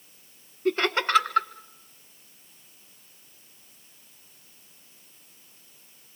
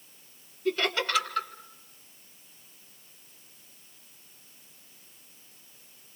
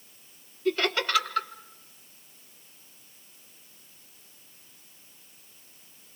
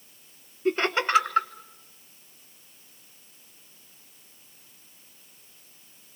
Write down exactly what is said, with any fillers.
(no speech)